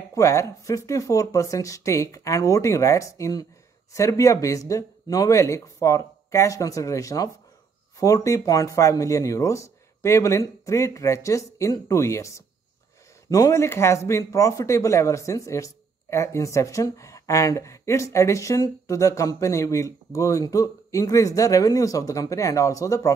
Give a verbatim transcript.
acquire fifty-four percent stake and voting rights in Serbia-based Novalik for cash consideration of forty point five million euros, payable in three tranches in two years. Novalik has been profitable ever since its inception, and its addition to the company will going to increase the revenues of the company and also the profit.